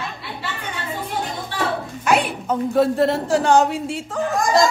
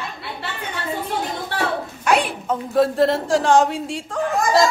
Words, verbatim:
Ay, ang ganda ng tanawin dito.